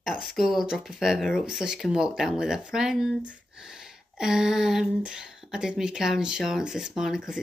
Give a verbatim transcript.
at school, drop her further up so she can walk down with her friends. And I did my car insurance this morning because